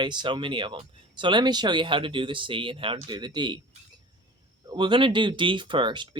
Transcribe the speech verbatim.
Okay, so many of them. So let me show you how to do the C and how to do the D. We're going to do D first